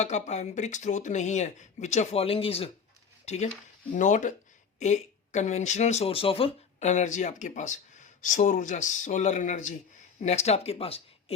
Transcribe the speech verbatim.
का पारंपरिक स्रोत नहीं है, विच ऑफ फॉलोइंग इज, ठीक है, not a conventional source of energy आपके पास, सौर ऊर्जा, सोलर एनर्जी। नेक्स्ट आपके पास